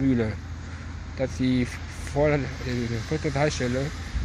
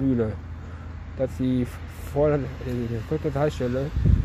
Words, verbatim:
Mühle, dass sie vor der Photovoltaikstelle